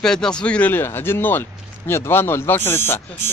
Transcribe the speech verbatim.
Опять нас выиграли. один ноль. Нет, два ноль. Два колеса.